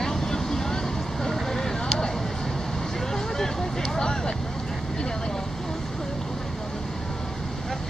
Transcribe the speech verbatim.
You know, like